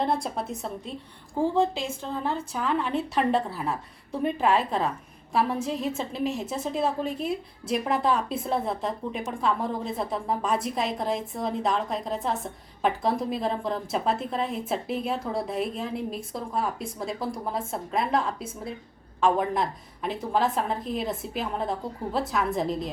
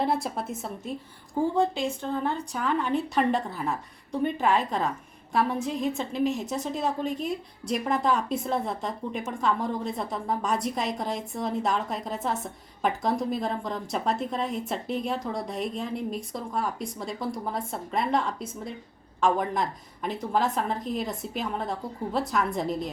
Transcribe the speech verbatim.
ना चपाती सांगती खूपच टेस्ट राहणार, छान आणि थंडक राहणार. तुम्ही ट्राय करा. का म्हणजे ही चटणी मी ह्याच्यासाठी दाखवली की जे पण आता ऑफिसला जातात, कुठे पण कामावर वगैरे जातात ना, भाजी काय करायचं आणि डाळ काय करायचं असं पटकन तुम्ही गरम गरम चपाती करा, ही चटणी घ्या, थोडं दही घ्या आणि मिक्स करून खा. ऑफिसमध्ये पण तुम्हाला सगळ्यांना ऑफिसमध्ये आवडणार आणि तुम्हाला सांगणार की ही रेसिपी आम्हाला दाखव खूपच छान झालेली आहे.